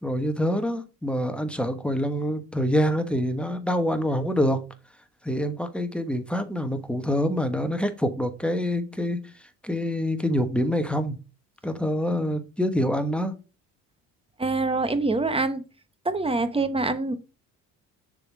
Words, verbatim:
rồi như thế đó mà anh sợ quay lưng thời gian á thì nó đau, anh còn không có được. Thì em có cái cái biện pháp nào nó cụ thể mà đỡ nó khắc phục được cái cái cái cái nhược điểm này không, có thể ờ, giới thiệu anh đó. À rồi em hiểu rồi anh. Tức là khi mà anh